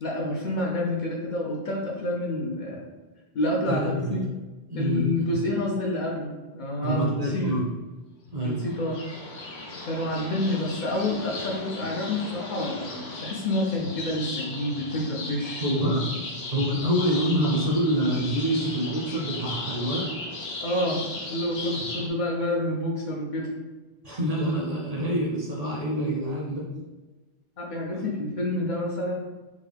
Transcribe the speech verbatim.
لأ، هو الفيلم عجبني كده، كده والتلات أفلام ال اللي قبله تلات عجبوني، أجزاء. إمم. الجزئين قصدي اللي قبله، آه هُم تلاتة نسيت، آه. أيوه. نسيت آه. كانوا عاجبني، بس أول أكتر جزء عجبني الصراحة باحس إن هو كان كده لسه جديد، الفكرة fresh. هو هو الأول اللي هُم لمّا سابوا الجيمي الboxer بتاع الولد؟ آه، اللي هو فض فضل بقى يغيّر من boxer وكده. لا، لا، لأ، لأ، رايق بصراحة، إيه ده يا جدعان ده! لأ، بيعجبني في الفيلم ده مثلًا